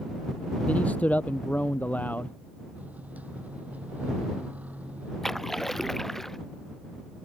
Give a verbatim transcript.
Then he stood up and groaned aloud.